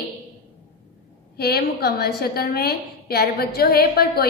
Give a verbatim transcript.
है मुकम्मल शक्ल में। प्यारे बच्चों है पर कोई